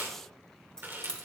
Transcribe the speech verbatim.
(no speech)